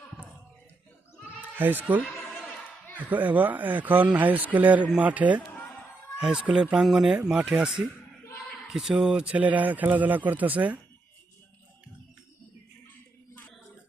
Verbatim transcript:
High school. এখন high স্কুলের মাঠে হাই স্কুলের প্রাঙ্গণে মাঠে আছি, কিছু ছেলেরা খেলাধুলা করতেছে।